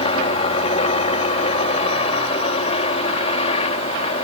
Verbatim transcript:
(no speech)